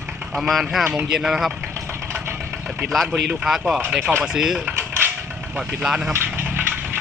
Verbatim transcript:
ประมาณห้าโมงเย็นแล้วนะครับจะปิดร้านพอดีลูกค้าก็ได้เข้ามาซื้อก่อนปิดร้านนะครับ